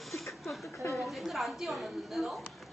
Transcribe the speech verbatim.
댓글 안 띄웠는데 너?